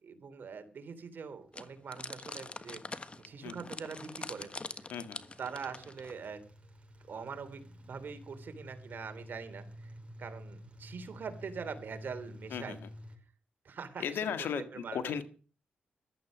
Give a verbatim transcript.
এবং অ্যা দেখেছি যে অনেক মানুষ আসলে যে শিশু হুম, খাদ্য যারা বিক্রি করেন, হ্যাঁ, হ্যাঁ। তারা আসলে অ্যা অমানবিকভাবেই করছে কিনা, কিনা আমি জানি না। কারণ শিশু খাদ্যে যারা ভেজাল হুম, হুম, মেশায়, হুম। তারা এদের আসলে আসলে কোন টাইপের মানুষ? কঠিন